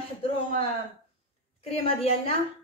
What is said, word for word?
نحضروا الكريمه ديالنا.